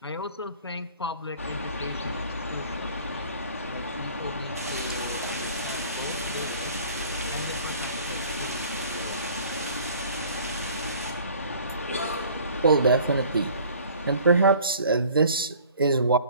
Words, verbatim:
I also think public education is crucial. Like people need to understand both the risks and the protections to Well, definitely. And perhaps uh, this is why